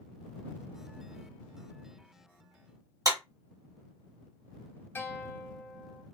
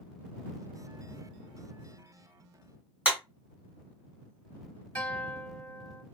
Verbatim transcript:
(no speech)